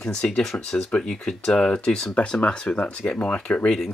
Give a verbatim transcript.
can see differences, but you could uh, do some better maths with that to get more accurate readings.